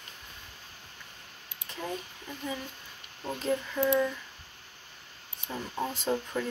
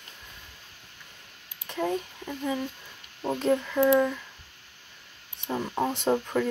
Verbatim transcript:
Okay, and then we'll give her some also pretty